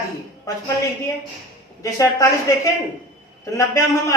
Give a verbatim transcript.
पचपन लिख दिए। जैसे अड़तालीस देखें तो नब्बे में हम